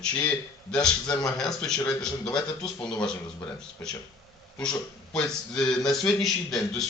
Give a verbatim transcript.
чи Держземагентство, чи райдержадміністрація. Давайте тут з повноваженням розберемося спочатку. Тому що на сьогоднішній день до